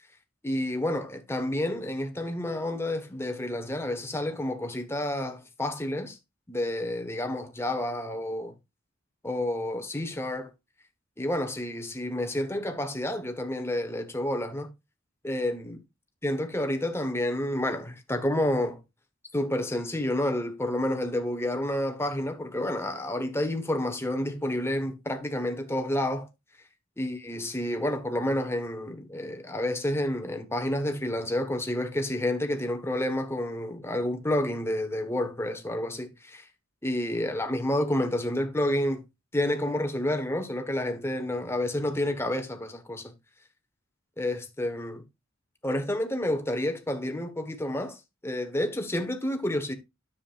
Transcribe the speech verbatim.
Y bueno, eh, también en esta misma onda de, de freelancear, a veces salen como cositas fáciles de, digamos, Java o, o C Sharp. Y bueno, si, si me siento en capacidad, yo también le, le echo bolas, ¿no? Eh, Siento que ahorita también, bueno, está como súper sencillo, ¿no? El, por lo menos el debuguear una página, porque bueno, a- ahorita hay información disponible en prácticamente todos lados. Y si, bueno, por lo menos en, eh, a veces en, en páginas de freelanceo consigo es que si gente que tiene un problema con algún plugin de, de WordPress o algo así, y la misma documentación del plugin tiene cómo resolverlo, ¿no? Solo que la gente no, a veces no tiene cabeza para esas cosas. Este, honestamente me gustaría expandirme un poquito más. Eh, de hecho, siempre tuve curiosidad.